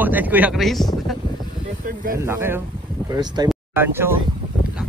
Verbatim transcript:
At Kuya Chris. Ang laki oh. First time. Ancho.